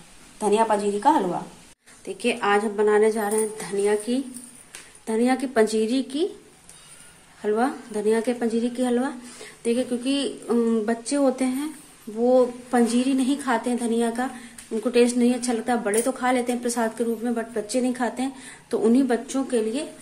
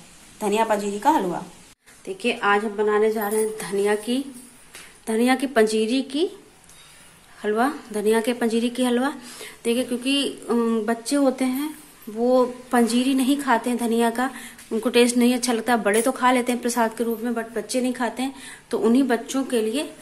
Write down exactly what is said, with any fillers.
धनिया पंजीरी का हलवा। देखिए आज हम बनाने जा रहे हैं धनिया की धनिया की पंजीरी की हलवा धनिया के पंजीरी की हलवा। देखिए क्योंकि बच्चे होते हैं वो पंजीरी नहीं खाते हैं धनिया का, उनको टेस्ट नहीं अच्छा लगता। बड़े तो खा लेते हैं प्रसाद के रूप में, बट बच्चे नहीं खाते हैं। तो उन्हीं बच्चों के लिए